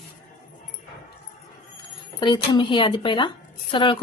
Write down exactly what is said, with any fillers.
तर इथे मी हे आधी पहिला सरळ